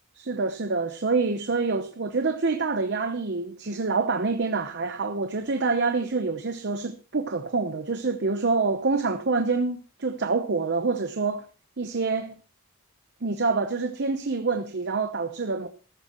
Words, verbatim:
是的，是的，所以，所以有，我觉得最大的压力，其实老板那边的还好，我觉得最大的压力就有些时候是不可控的，就是比如说哦，工厂突然间就着火了，或者说一些你知道吧，就是天气问题，然后导致了某